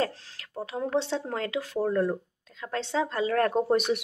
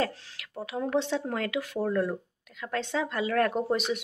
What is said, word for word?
প্ৰথম অৱস্থাত মই এইটো ফ'ৰ ল'লোঁ দেখা পাইছা ভালদৰে আকৌ কৈছোঁ